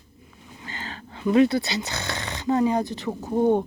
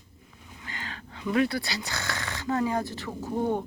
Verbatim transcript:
물도 잔잔하니 아주 좋고